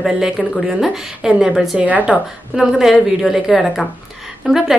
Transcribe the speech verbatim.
Bell icon കൂടി ഒന്ന് enable ചെയ്യുക കേട്ടോ. അപ്പോൾ നമുക്ക് നേരെ വീഡിയോയിലേക്ക് കിടക്കാം. നമ്മുടെ